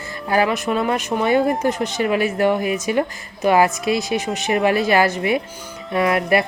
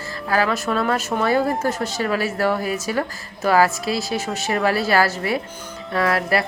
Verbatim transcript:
আর আমার সোনামার সময়ও কিন্তু সর্ষের বালিশ দেওয়া হয়েছিল, তো আজকেই সেই সর্ষের বালিশ আসবে। আর দেখ